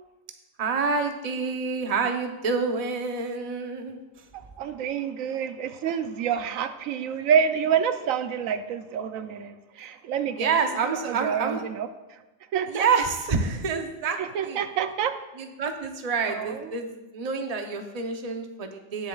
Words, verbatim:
Hi Dee, how you doing? I'm doing good. It seems you're happy. You were you were not sounding like this the other minutes. Let me guess. Yes, Is it I'm so because I'm, you're I'm rounding up? yes, exactly. You got it right. It's, Oh, it's knowing that you're finishing for the day